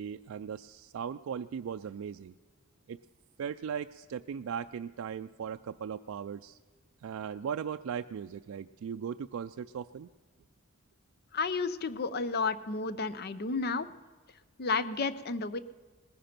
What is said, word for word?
and the sound quality was amazing. It felt like stepping back in time for a couple of hours. And what about live music? Like, do you go to concerts often? I used to go a lot more than I do now. Life gets in the way.